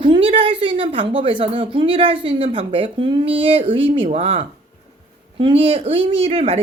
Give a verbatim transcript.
국리를 할 수 있는 방법에서는 국리를 할 수 있는 방법에 국리의 의미와 국리의 의미를 말해